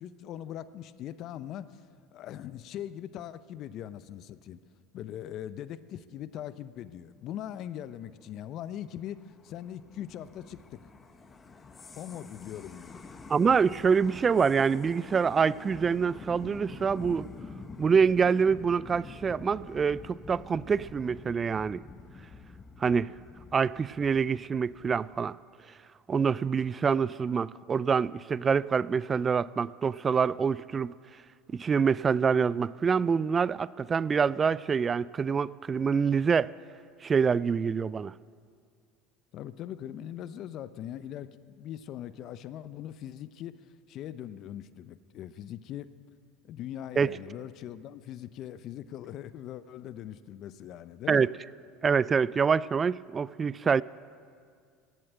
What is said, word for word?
onu bırakmış diye, tamam mı? Şey gibi takip ediyor anasını satayım. Böyle e, dedektif gibi takip ediyor. Buna engellemek için yani. Ulan iyi ki bir seninle iki üç hafta çıktık. O modu diyorum. Ama şöyle bir şey var yani, bilgisayar I P üzerinden saldırırsa bu bunu engellemek, buna karşı şey yapmak e, çok daha kompleks bir mesele yani. Hani I P'sini ele geçirmek falan falan. Ondan sonra bilgisayarına sızmak, oradan işte garip garip mesajlar atmak, dosyalar oluşturup içine mesajlar yazmak falan, bunlar hakikaten biraz daha şey yani kriminalize şeyler gibi geliyor bana. Tabii tabii kriminalize zaten ya. İleriki bir sonraki aşama bunu fiziki şeye dönüştürmek. E, fiziki dünyaya, yani virtual'dan fizike, physical world'e dönüştürmesi yani. Değil evet. Mi? Evet evet yavaş yavaş o fiziksel